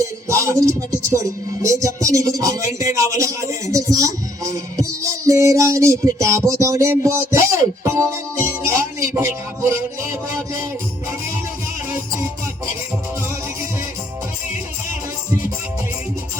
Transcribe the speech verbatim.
దాని గురించి పట్టించుకోడు. నేను చెప్తాను నీ గురించి తెలుసా? పిల్లలు లేరా నీ పిఠాపురం నేను పోతే, పిల్లలు లేరా నీ పిఠాపురం నేను పోతే,